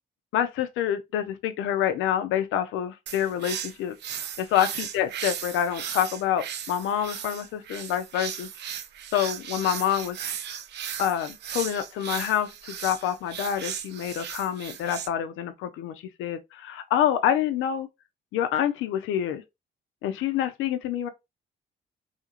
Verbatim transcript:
My sister doesn't speak to her right now based off of their relationship, and so I keep that separate. I don't talk about my mom in front of my sister and vice versa. So when my mom was uh, pulling up to my house to drop off my daughter, she made a comment that I thought it was inappropriate when she says, "Oh, I didn't know your auntie was here, and she's not speaking to me right."